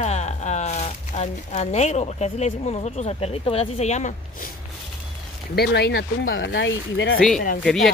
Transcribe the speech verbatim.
A, a, a negro, porque así le decimos nosotros al perrito, ¿verdad? Así se llama. Verlo ahí en la tumba, ¿verdad? Y, y ver a sí, Esperancita. Quería